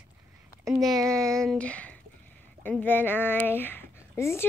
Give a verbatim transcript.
And then, and then I, this is just